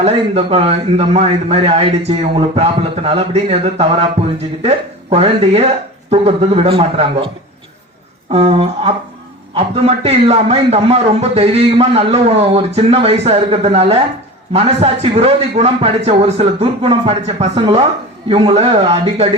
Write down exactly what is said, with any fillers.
இந்த இந்த அம்மா இது மாதிரி ஆயிடுச்சு உங்களுக்கு ப்ராப்ளத்தினால அப்படின்னு எதோ தவறா புரிஞ்சுக்கிட்டு குழந்தைய தூக்கத்துக்கு விட மாட்டாங்க. அது மட்டும் இல்லாம இந்த அம்மா ரொம்ப தெய்வீகமா நல்ல ஒரு சின்ன வயசா இருக்கிறதுனால மனசாட்சி விரோதி குணம் படிச்ச ஒரு சில துர்க்குணம் படிச்ச பசங்களும் இவங்கள அடிக்கடி